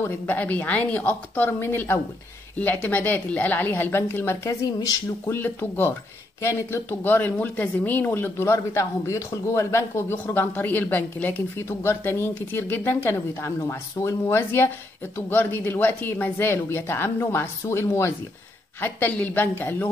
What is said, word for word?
بقى بيعاني اكتر من الاول. الاعتمادات اللي قال عليها البنك المركزي مش لكل التجار، كانت للتجار الملتزمين واللي الدولار بتاعهم بيدخل جوه البنك وبيخرج عن طريق البنك، لكن في تجار تانيين كتير جدا كانوا بيتعاملوا مع السوق الموازية. التجار دي دلوقتي ما زالوا بيتعاملوا مع السوق الموازية، حتى اللي البنك قال لهم